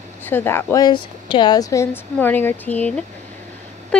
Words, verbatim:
So that was Jasmine's morning routine.